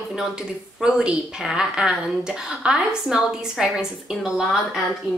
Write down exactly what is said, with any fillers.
Moving on to the fruity pair, and I've smelled these fragrances in Milan and in